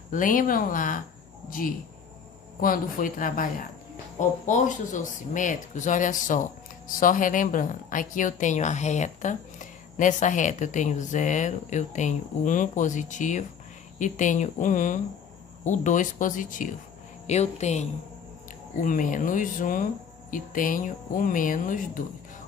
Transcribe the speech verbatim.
Lembram lá de quando foi trabalhado? Opostos ou simétricos, olha só, só relembrando. Aqui eu tenho a reta, nessa reta eu tenho zero, eu tenho o um positivo e tenho o um, o dois positivo. Eu tenho o menos um e tenho o menos dois.